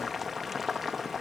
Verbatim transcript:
(no speech)